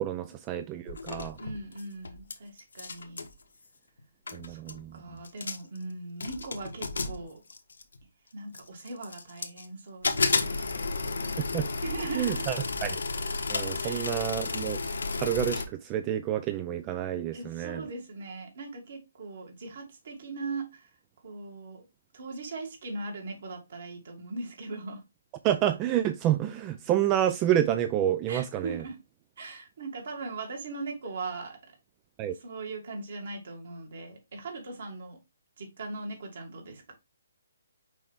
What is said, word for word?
心の支えというか、うんうん、確かに。なんだろうな。そっか、でも、うん、猫は結構なんかお世話が大変そう。確かに、うん、そんなもう軽々しく連れていくわけにもいかないですえ、そうね。ですね。なんか結構自発的なこう当事者意識のある猫だったらいいと思うんですけど、そ、そんな優れた猫いますかね。なんか多分私の猫ははい。そういう感じじゃないと思うので、え、ハルトさんの実家の猫ちゃんどうですか？